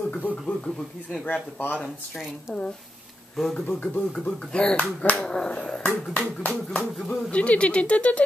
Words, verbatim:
Booga booga booga booga. He's gonna grab the bottom string. Uh-huh. Booga booga booga booga booga booga. Booga booga booga booga booga booga.